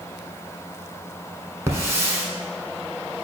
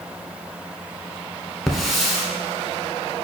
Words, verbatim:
(no speech)